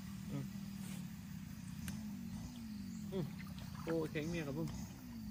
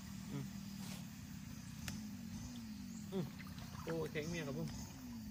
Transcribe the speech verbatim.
Mm. Mm. Åh, jeg kan ikke mere, Rabum.